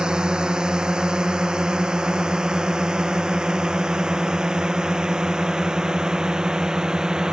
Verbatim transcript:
(no speech)